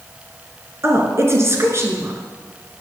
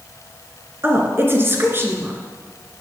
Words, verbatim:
Oh, it's a description you want.